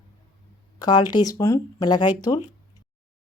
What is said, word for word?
கால் teaspoon மிளகாய்த்தூள்,